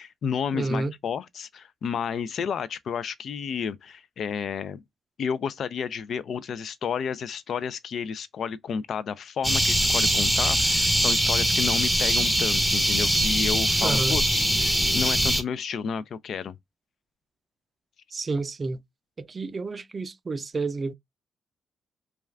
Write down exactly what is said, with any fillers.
nomes mais Uhum. fortes, mas sei lá, tipo, eu acho que é, eu gostaria de ver outras histórias, as histórias que ele escolhe contar da forma que ele escolhe contar, são histórias que não me pegam tanto, entendeu? Que eu falo, Aham. putz, não é tanto o meu estilo, não é o que eu quero. Sim, sim. É que eu acho que o Scorsese, ele